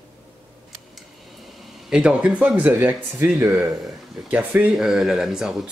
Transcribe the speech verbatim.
Et donc, une fois que vous avez activé le, le café, euh, la, la mise en route